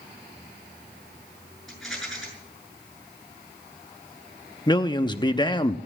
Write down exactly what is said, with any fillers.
Millions be damned.